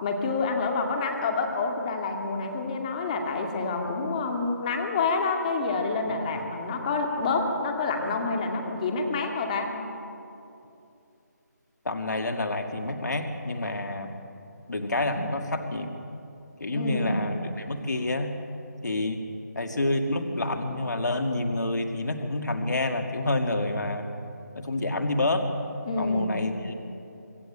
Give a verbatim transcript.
Mà chưa ăn lẩu bò có nắng. Ở ở Đà Lạt mùa này Phương nghe nói là tại Sài Gòn cũng uh, nắng quá đó, cái giờ đi lên Đà Lạt nó có bớt, nó có lạnh không hay là nó cũng chỉ mát mát thôi ta? Tầm này lên Đà Lạt thì mát mát, nhưng mà đường cái là không có khách nhiều, kiểu giống ừ. như là đường này mất kia á. Thì ngày xưa lúc lạnh nhưng mà lên nhiều người thì nó cũng thành ra là kiểu hơi người mà nó cũng giảm đi bớt. Ừ. Còn mùa này thì